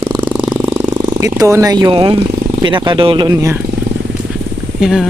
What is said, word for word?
ito na yung pinakadulo niya. Yan.